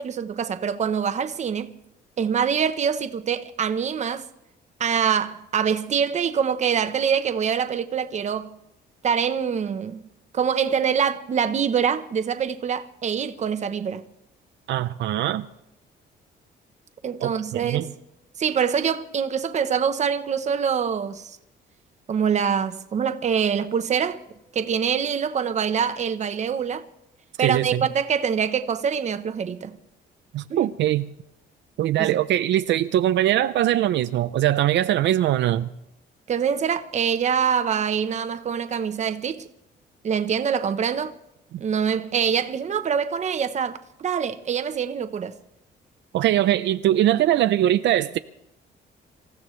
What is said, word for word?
incluso en tu casa, pero cuando vas al cine es más divertido si tú te animas a, a vestirte y como que darte la idea de que voy a ver la película, quiero estar en, como en tener la, la vibra de esa película e ir con esa vibra. Ajá. Ok. Entonces, sí, por eso yo incluso pensaba usar incluso los, como las, como la- eh, las pulseras que tiene el hilo cuando baila el baile hula, Sí, pero me sí, di sí. cuenta que tendría que coser y me dio flojerita. Ok. Uy, dale. Ok, listo. ¿Y tu compañera va a hacer lo mismo? O sea, ¿tu amiga hace lo mismo o no? Que soy sincera, ella va a ir nada más con una camisa de Stitch. La entiendo, la comprendo. No me, ella dice, no, pero ve con ella, o sea, dale. Ella me sigue mis locuras. Ok, ok. ¿Y tú, y no tienes la figurita de este?